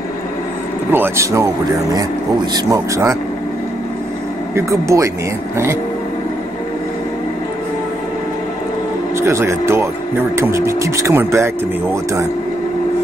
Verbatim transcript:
Look at all that snow over there, man. Holy smokes, huh? You're a good boy, man, huh? This guy's like a dog. Never comes, he keeps coming back to me all the time.